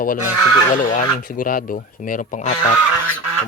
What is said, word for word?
Walo, na, walo o anim sigurado. So meron pang apat.